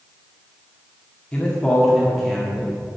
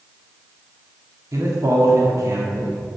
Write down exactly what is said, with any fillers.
He then followed him mechanically.